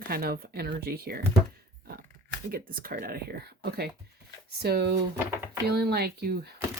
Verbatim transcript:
kind of energy here. Uh, let me get this card out of here. Okay, so feeling like you